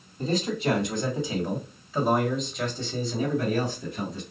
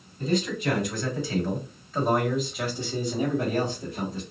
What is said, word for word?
The district judge was at the table, the lawyers, justices, and everybody else that felt this